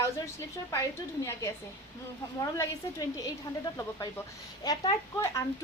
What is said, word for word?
ব্লাউজৰ স্লিপছৰ পাৰিটো ধুনীয়াকৈ আছে মৰম লাগিছে টুৱেণ্টি এইট হাণ্ড্ৰেডত ল'ব পাৰিব এটাতকৈ আনটো